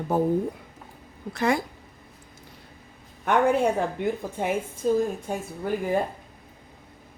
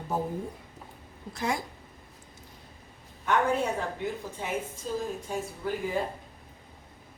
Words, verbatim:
bowl. Okay. Already has a beautiful taste to it. It tastes really good.